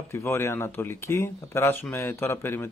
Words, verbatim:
από τη Βόρεια Ανατολική. Θα περάσουμε τώρα περιμετρικά